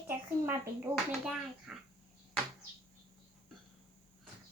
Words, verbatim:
จะขึ้นมาเป็นรูปไม่ได้ค่ะ